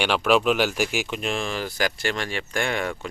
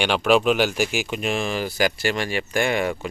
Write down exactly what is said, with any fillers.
నేను అప్పుడప్పుడు లలితకి కొంచెం సెర్చ్ చేయమని చెప్తే కొంచెం